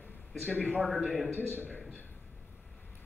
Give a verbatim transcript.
it's going to be harder to anticipate.